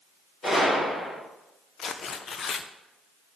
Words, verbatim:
(no speech)